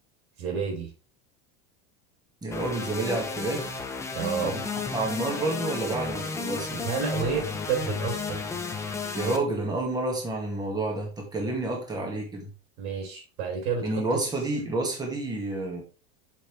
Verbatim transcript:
زبادي. يعني هو الزبادي على الفراخ اه على النار برضه ولا بعد ما تخلصي؟ لا لا، وهي بتتبل اصلا. يا راجل انا اول مره اسمع عن الموضوع ده، طب كلمني اكتر عليه كده. ماشي، بعد كده يعني بتحط. الوصفه دي الوصفه دي آه،